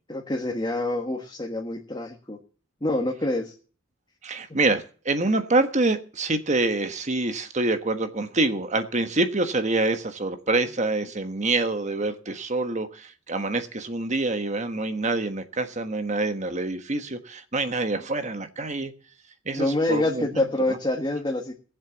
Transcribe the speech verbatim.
Creo que sería, uf, sería muy trágico. No, ¿no crees? Mira, en una parte sí te sí estoy de acuerdo contigo. Al principio sería esa sorpresa, ese miedo de verte solo, que amanezques un día y vean, no hay nadie en la casa, no hay nadie en el edificio, no hay nadie afuera en la calle. Ese No es me por un digas que te momento, ¿no? aprovecharías de la situación.